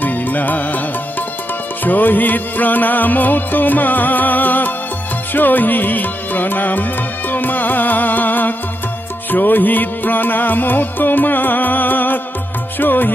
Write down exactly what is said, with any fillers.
শহীদ প্ৰণাম তোমাক, শহীদ প্ৰণাম তোমাক, শহীদ প্ৰণাম তোমাক, শহীদ